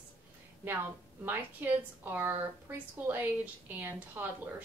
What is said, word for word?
Now, my kids are preschool age and toddlers,